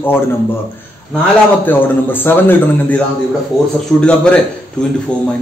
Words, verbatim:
odd number. നാലാമത്തെ order number seven കിട്ടണമെങ്കിൽ എന്ത് ചെയ്താൽ മതി? ഇവിടെ ഫോർ സബ്സ്റ്റിറ്റ്യൂട്ട് ചെയ്താൽ പോരെ. Two into four minus